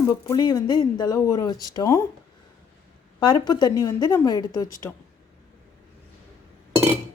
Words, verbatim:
நம்ம புளி வந்து இந்தளவு ஊற வச்சிட்டோம். பருப்பு தண்ணி வந்து நம்ம எடுத்து வச்சிட்டோம்.